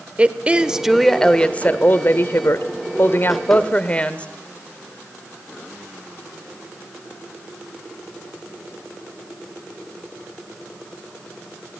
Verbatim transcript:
"It is Julia Eliot," said old Lady Hibbert, holding out both her hands.